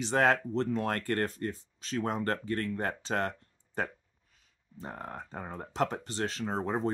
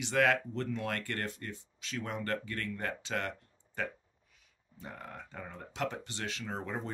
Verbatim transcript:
that, wouldn't like it if if she wound up getting that uh, that uh, I don't know, that puppet position or whatever we